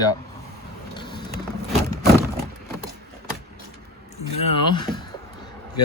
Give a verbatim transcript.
Yeah. Now